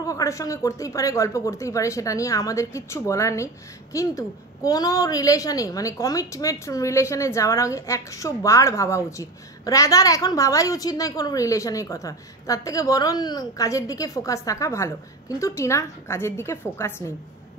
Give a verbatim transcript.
কারোর সঙ্গে করতেই পারে, গল্প করতেই পারে, সেটা নিয়ে আমাদের কিচ্ছু বলার নেই। কিন্তু কোনো রিলেশনে মানে কমিটমেন্ট রিলেশনে যাওয়ার আগে একশো বার ভাবা উচিত। রাদার এখন ভাবাই উচিত নয় কোনো রিলেশনের কথা, তার থেকে বরং কাজের দিকে ফোকাস থাকা ভালো। কিন্তু টিনা কাজের দিকে ফোকাস নেই।